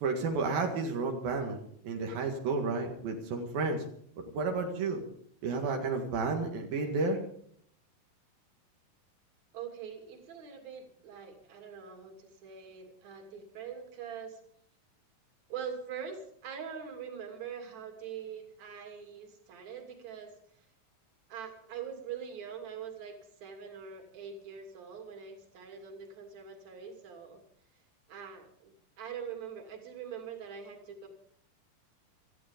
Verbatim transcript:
For example, I had this rock band in the high school, right, with some friends. But what about you? Do you have a kind of band uh, being there? Okay, it's a little bit like I don't know how to say it, uh, different because well, first I don't remember how did I started because uh, I was really young. I was like seven or eight years old when I started on the conservatory. So uh, I don't remember. I just remember that I had to go.